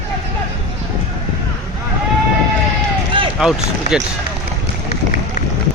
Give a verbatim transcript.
Out, wicket.